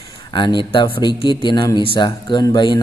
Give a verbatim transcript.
Anita friki tina misahkeun baina